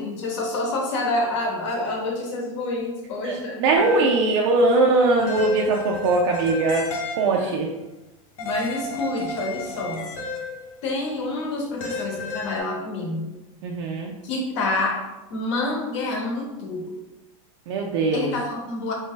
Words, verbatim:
Eu só sou associada a, a, a notícias ruins hoje. Não é ruim, eu amo ouvir essa fofoca, amiga. Conte. Mas escute, olha só. Tem um dos professores que trabalha lá comigo uhum. que tá mangueando tudo. Meu Deus. Ele tá falando